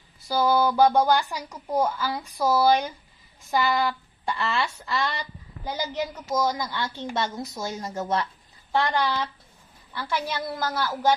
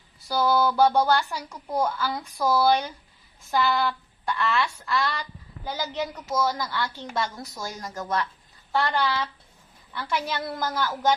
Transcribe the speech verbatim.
So, babawasan ko po ang soil sa taas at lalagyan ko po ng aking bagong soil na gawa para ang kanyang mga ugat